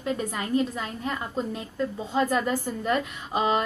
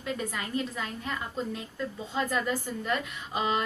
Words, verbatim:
पे डिज़ाइन ही डिज़ाइन है। आपको नेक पे बहुत ज़्यादा सुंदर